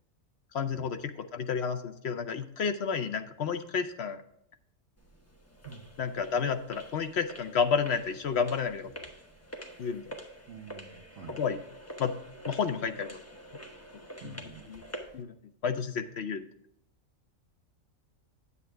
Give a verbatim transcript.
感じのこと結構たびたび話すんですけど、なんかいっかげつまえになんかこのいっかげつかんなんかダメだったらこのいっかげつかん頑張れないと一生頑張れないみたいなこと言うんで、うん、怖い、まあ、まあ本にも書いてある、うん、毎年絶対言う。